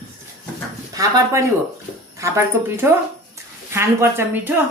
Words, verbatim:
फापर पनि हो फापरको पिठो खानुपर्छ मिठो